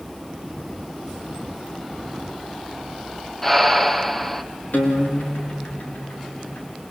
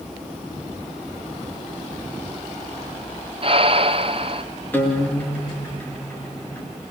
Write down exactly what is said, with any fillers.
(no speech)